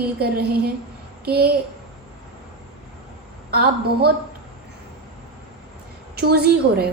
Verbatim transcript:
feel कर रहे हैं कि आप बहुत चूजी हो रहे हो,